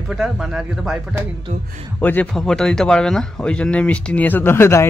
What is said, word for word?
ভাইফোঁটা মানে আজকে তো ভাইফোঁটা, কিন্তু ও যে ফোঁটা দিতে পারবে না, ওই জন্য মিষ্টি নিয়ে এসে ধরে দাঁড়িয়ে